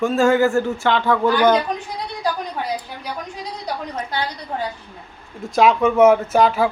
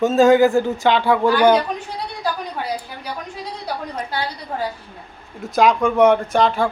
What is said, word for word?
সন্ধ্যা হয়ে গেছে, একটু চা ঠা করবা। আমি যখনই সন্ধ্যা দিই তখনই ঘরে আসি, আমি যখনই সন্ধ্যা দিই তখনই ঘরে, তার আগে তো ঘরে আসিস না। একটু চা করবা, একটু চা ঠা